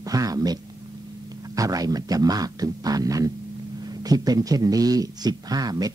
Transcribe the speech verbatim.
ห้าเม็ดอะไรมันจะมากถึงป่านนั้นที่เป็นเช่นนี้สิบห้าเม็ด